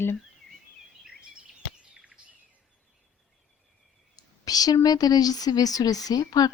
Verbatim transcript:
Pişirme derecesi ve süresi farklı